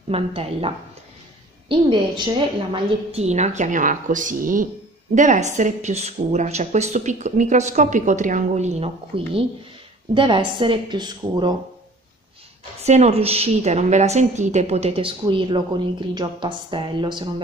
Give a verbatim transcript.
mantella. Invece la magliettina, chiamiamola così, deve essere più scura, cioè questo microscopico triangolino qui deve essere più scuro. Se non riuscite, non ve la sentite, potete scurirlo con il grigio a pastello, se non